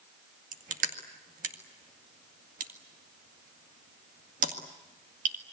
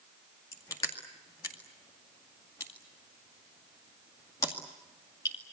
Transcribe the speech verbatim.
(no speech)